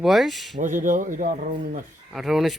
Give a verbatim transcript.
বয়স বয়স এটা এটা আঠারো উনিশ মাস আঠারো উনিশ